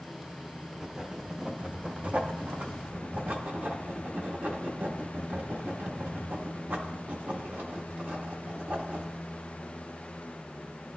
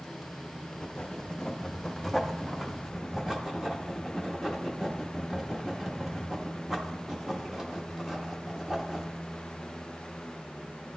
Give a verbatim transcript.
(no speech)